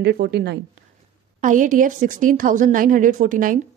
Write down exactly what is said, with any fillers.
forty-nine, I A T F sixteen thousand nine hundred forty-nine,